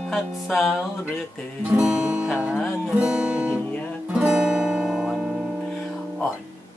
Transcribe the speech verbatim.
ฮักสาวเรือเกินหาเงินเฮียก่อนอ่อน